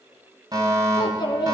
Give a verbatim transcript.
Hello.